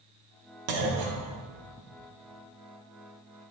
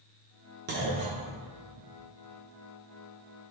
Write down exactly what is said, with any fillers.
(no speech)